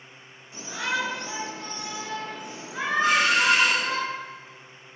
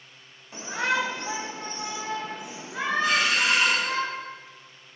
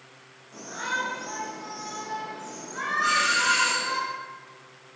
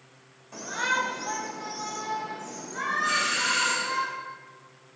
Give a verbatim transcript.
(no speech)